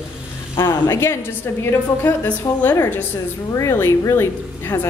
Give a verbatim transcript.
Um, again, just a beautiful coat. This whole litter just is really, really has a